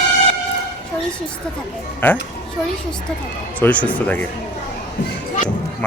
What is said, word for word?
শরীর সুস্থ থাকে। হ্যাঁ, শরীর সুস্থ থাকে। শরীর সুস্থ থাকে।